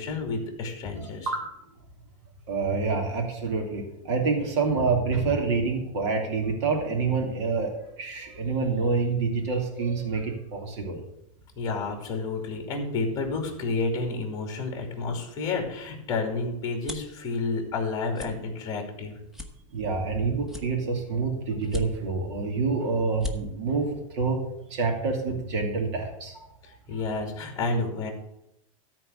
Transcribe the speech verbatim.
with strangers. Uh, yeah, absolutely. I think some uh, prefer reading quietly without anyone uh, sh- anyone knowing. Digital screens make it possible. Yeah, absolutely. And paper books create an emotional atmosphere. Turning pages feel alive and interactive. Yeah, an ebook creates a smooth digital flow. Uh, you uh, move through chapters with gentle taps. Yes, and when